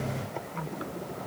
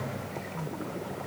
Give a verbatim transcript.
(no speech)